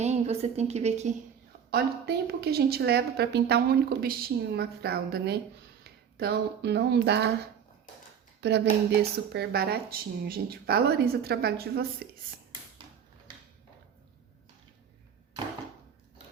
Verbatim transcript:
E você tem que ver que, olha o tempo que a gente leva para pintar um único bichinho, uma fralda, né? Então, não dá para vender super baratinho, gente. Valoriza o trabalho de vocês.